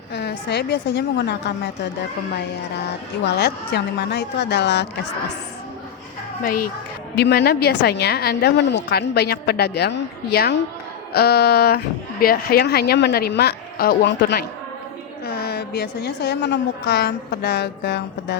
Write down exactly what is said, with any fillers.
Eee, saya biasanya menggunakan metode pembayaran e-wallet yang di mana itu adalah cashless. Baik, di mana biasanya Anda menemukan banyak pedagang yang eee, bia yang hanya menerima, eee, uang tunai? Eee, biasanya saya menemukan pedagang-pedagang